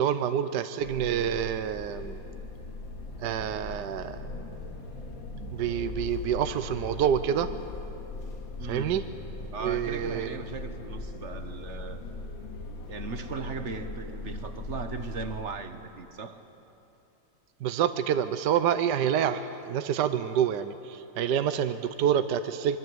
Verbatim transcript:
اللي هو المأمور بتاع السجن آه آه بي بي بيقفلوا في الموضوع وكده، فاهمني؟ اه كده كده هي مشاكل في النص بقى، يعني مش كل حاجه بي بيخطط لها هتمشي زي ما هو عايز، اكيد صح؟ بالظبط كده. بس هو بقى ايه، هيلاقي ناس تساعده من جوه، يعني هيلاقي مثلا الدكتوره بتاعت السجن